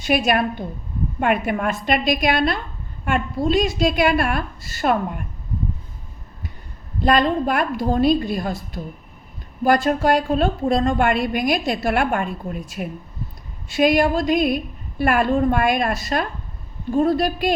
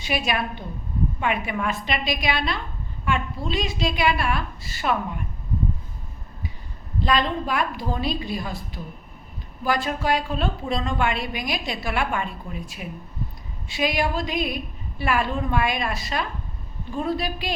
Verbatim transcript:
সে জানত বাড়িতে মাস্টার ডেকে আনা আর পুলিশ ডেকে আনা সমান। লালুর বাপ ধনী গৃহস্থ। বছর কয়েক হলো পুরনো বাড়ি ভেঙে তেতলা বাড়ি করেছেন। সেই অবধি লালুর মায়ের আশা গুরুদেবকে